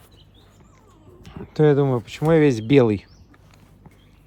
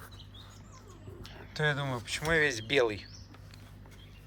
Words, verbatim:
То я думаю, почему я весь белый?